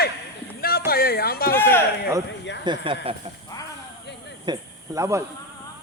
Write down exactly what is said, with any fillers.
என்னப்பா ஏன் ஏம்பா லபல்